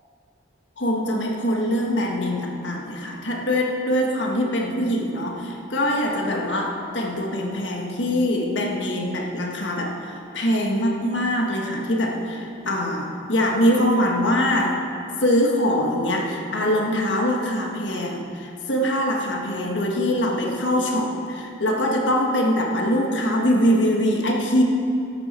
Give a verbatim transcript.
คงจะไม่พ้นเรื่องแบรนด์เนมต่างๆเลยค่ะถ้าด้วยด้วยความที่เป็นผู้หญิงเนาะก็อยากจะแบบว่าแต่งตัวแพงๆที่แบรนด์เนมแบบราคาแบบแพงมากๆเลยค่ะที่แบบอ่าอยากมีความฝันว่าซื้อของอย่างเงี้ยอ่ารองเท้าราคาแพงเสื้อผ้าราคาแพงโดยที่เราไปเข้าช็อปเราก็จะต้องเป็นแบบว่าลูกค้าวีวีวีวีไอที